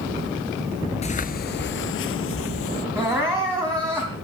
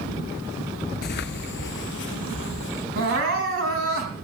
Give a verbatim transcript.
(no speech)